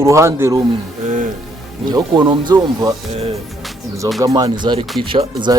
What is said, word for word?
uruhande rumwe. Eh. Ngiye kubona umbyumva. Eh. Inzoga mani zari kica